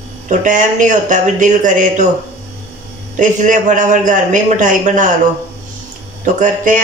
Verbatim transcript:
तो टाइम नहीं होता, भी दिल करे तो तो इसलिए फटाफट घर में ही मिठाई बना लो। तो करते हैं